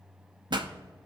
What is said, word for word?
(no speech)